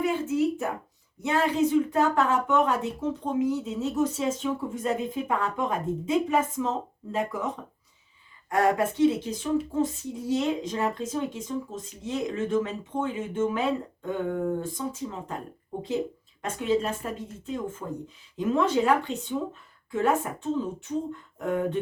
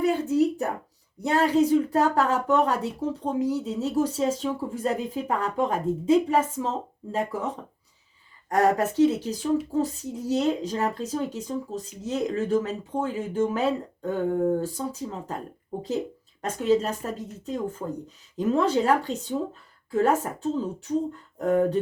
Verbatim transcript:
verdict, il y a un résultat par rapport à des compromis, des négociations que vous avez fait par rapport à des déplacements, d'accord? euh, Parce qu'il est question de concilier, j'ai l'impression qu'il est question de concilier le domaine pro et le domaine euh, sentimental, ok? Parce qu'il y a de l'instabilité au foyer. Et moi, j'ai l'impression que là, ça tourne autour euh, de